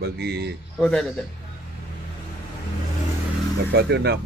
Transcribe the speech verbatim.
bagi oh tak ada tak lepas tu nak